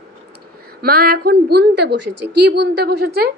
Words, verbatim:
মা এখন বুনতে বসেছে। কি বুনতে বসেছে?